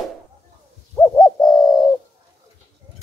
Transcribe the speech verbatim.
(no speech)